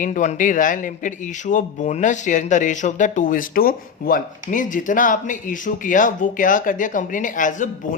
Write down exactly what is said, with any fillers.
in twenty royal limited issue of bonus share in the ratio of the two is to one. Means जितना आपने issue किया वो क्या कर दिया कंपनी ने एज अ बोनस